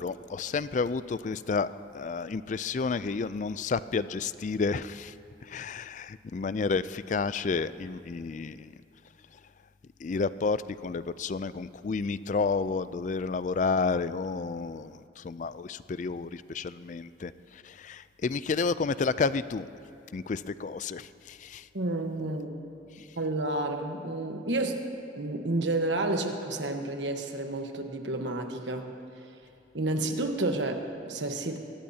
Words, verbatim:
ho sempre avuto questa uh, impressione che io non sappia gestire in maniera efficace i, i, i rapporti con le persone con cui mi trovo a dover lavorare, o, insomma, o i superiori specialmente, e mi chiedevo come te la cavi tu in queste cose. Mm, Allora, mm, io s- in generale cerco sempre di essere molto diplomatica. Innanzitutto, cioè, se si